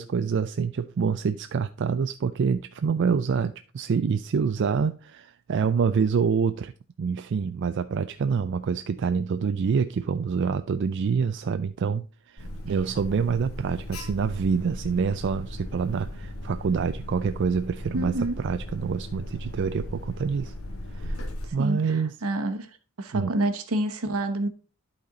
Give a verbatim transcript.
coisas assim, tipo, vão ser descartadas porque, tipo, não vai usar, tipo, se, e se usar é uma vez ou outra, enfim, mas a prática não, é uma coisa que tá ali todo dia, que vamos usar todo dia, sabe? Então, eu sou bem mais da prática, assim, na vida, assim, nem é só se falar na faculdade, qualquer coisa eu prefiro mais a Uhum. prática, não gosto muito de teoria por conta disso. Sim, Mas, a, a hum, faculdade tem esse lado